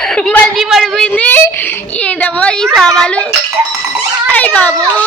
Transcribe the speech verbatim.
మళ్ళీ పడిపోయింది. ఏంటమ్మా ఈ సామాలు? అయ్య బాబు.